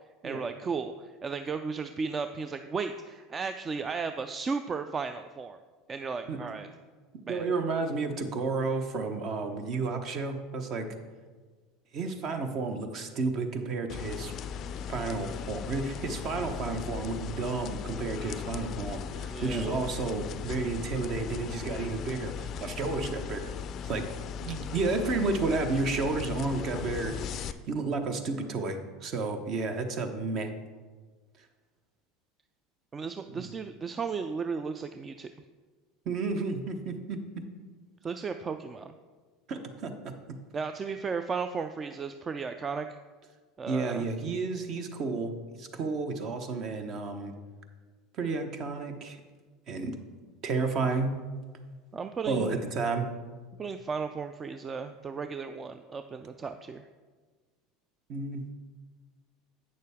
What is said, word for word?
And we're like, cool. And then Goku starts beating up. He's like, wait, actually, I have a super final form. And you're like, all right. Man. It reminds me of Toguro from um, Yu Yu Hakusho. It's like, his final form looks stupid compared to his final form. His final final form looked dumb compared to his final form, which was also very intimidating. It just got even bigger. My shoulders got bigger. It's like, yeah, that's pretty much what happened. Your shoulders and arms got bigger. You look like a stupid toy. So yeah, that's a meh. I mean, this one, this dude, this homie literally looks like a Mewtwo. He looks like a Pokemon. Now, to be fair, Final Form Frieza is pretty iconic. Uh, yeah, yeah, he is. He's cool. He's cool. He's awesome and um, pretty iconic and terrifying. I'm putting oh, at the time. I'm putting Final Form Frieza, the regular one, up in the top tier. Mm-hmm.